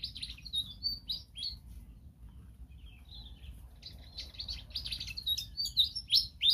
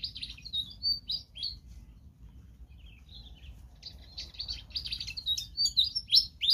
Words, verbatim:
(no speech)